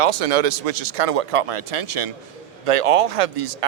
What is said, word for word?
I also noticed, which is kind of what caught my attention, they all have these